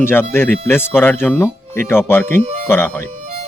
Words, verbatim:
জাতদের replace করার জন্য এই টপ ওয়ার্কিং করা হয়।